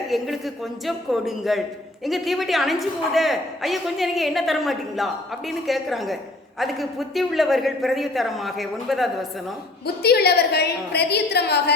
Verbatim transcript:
எங்களுக்கு கொஞ்சம் கொடுங்கள், எங்கள் தீவெட்டி அணைஞ்சு போத, ஐயோ கொஞ்சம் எனக்கு என்ன தர மாட்டீங்களா அப்படின்னு கேட்குறாங்க. அதுக்கு புத்தி உள்ளவர்கள் பிரதியுத்தரமாக, ஒன்பதாவது வசனம், புத்தி உள்ளவர்கள் பிரதியுத்தரமாக